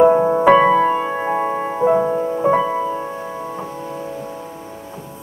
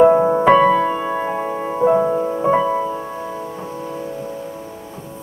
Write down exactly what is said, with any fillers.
(no speech)